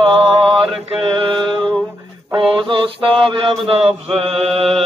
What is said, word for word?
Arkę pozostawiam na brzeg.